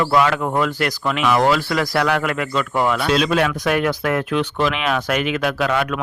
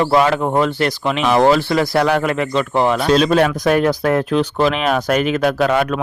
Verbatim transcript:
గోడకు హోల్స్ వేసుకొని ఆ హోల్స్ లో శలాకలు బెగ్గొట్టుకోవాలా. సెలుపులు ఎంత సైజు వస్తాయో చూసుకొని ఆ సైజుకి తగ్గ రాడ్లు